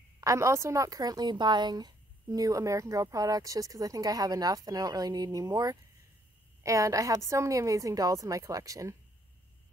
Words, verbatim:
I'm also not currently buying new American Girl products just because I think I have enough and I don't really need any more. And I have so many amazing dolls in my collection.